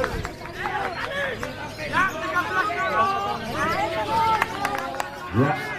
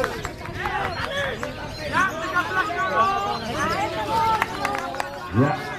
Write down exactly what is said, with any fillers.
Ya, tiga belas dulu. Ya.